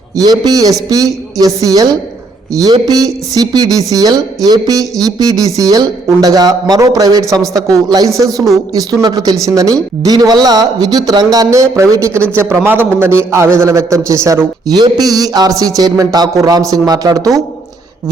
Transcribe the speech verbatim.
ఏపీఎస్పీఎస్సీఎల్, APCPDCL, APEPDCL ఉండగా మరో private సంస్థకు లైసెన్సులు ఇస్తున్నట్లు తెలిసిందని, దీనివల్ల విద్యుత్ రంగాన్నే ప్రైవేటీకరించే ప్రమాదం ఉందని ఆవేదన వ్యక్తం చేశారు. ఏపీఈఆర్సీ చైర్మన్ ఠాకూర్ రామ్ సింగ్ మాట్లాడుతూ